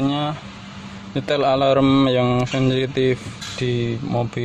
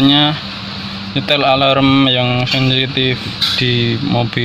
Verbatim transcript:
nyetel alarm yang sensitif di mobil.